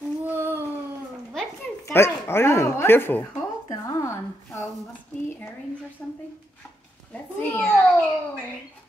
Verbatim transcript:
Whoa, what's inside? I, I don't know, oh, careful. Hold on. Oh, must be earrings or something. Let's see. Whoa.